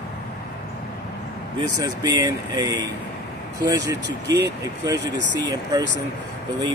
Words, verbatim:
This has been a pleasure to get, a pleasure to see in person. Believe